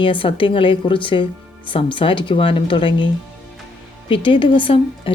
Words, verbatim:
സത്യങ്ങളെക്കുറിച്ച് സംസാരിക്കുവാനും തുടങ്ങി. പിറ്റേ ദിവസം